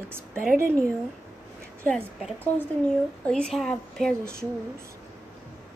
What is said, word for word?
looks better than you. She has better clothes than you. At least have pairs of shoes.